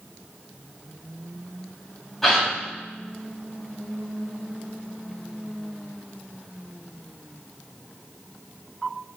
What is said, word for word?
(no speech)